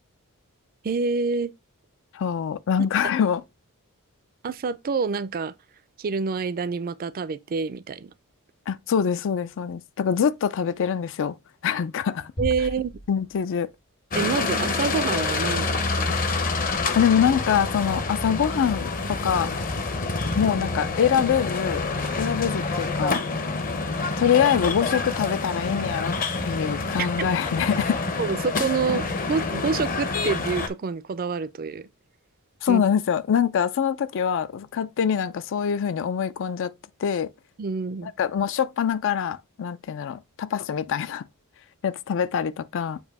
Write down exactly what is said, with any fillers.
へえ、そう、なんかでも、朝となんか昼の間にまた食べてみたいな。あ、そうです、そうです、そうです。だからずっと食べてるんですよ。なんか、えー、一日中。え、まず朝ごはんは何があるんですか？あでもなんか、その朝ごはんとか、もうなんか選べず、選べずっていうか、とりあえずご食食べたらいいんやろっていう考えで。そうそこのごご食っていうところにこだわるという。そううん。なんですよ。なんかその時は勝手になんかそういうふうに思い込んじゃってて、うん。なんかもうしょっぱなから、なんていうんだろう、タパスみたいなやつ食べたりとか、